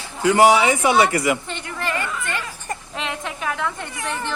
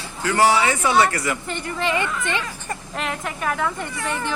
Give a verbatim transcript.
Hüma el salla kızım. Tecrübe ettik. Ee, tekrardan tecrübe ediyoruz.